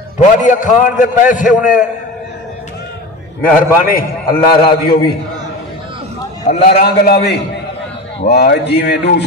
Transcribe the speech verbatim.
थोड़ी खान दे पैसे उन्हें मेहरबानी अल्लाह रादियो भी अल्लाह रंग लावी वाह जी में